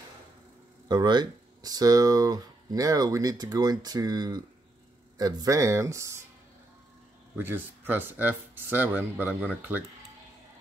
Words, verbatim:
Alright, so now we need to go into advanced, which is press F seven, but I'm going to click